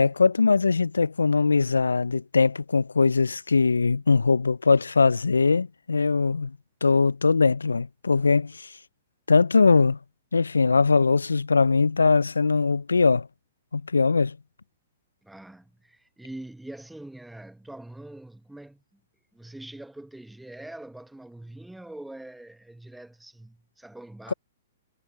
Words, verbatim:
É, quanto mais a gente economizar de tempo com coisas que um robô pode fazer, eu tô, tô dentro, velho. Porque tanto, enfim, lava-louças pra mim tá sendo o pior. O pior mesmo. Ah, e, e assim, a tua mão, como é que você chega a proteger ela, bota uma luvinha ou é, é direto assim, sabão em barro?